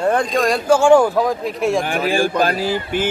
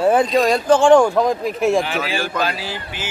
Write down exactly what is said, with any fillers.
কেউ হেল্প করো, সবাই খেয়ে যাচ্ছে পানি।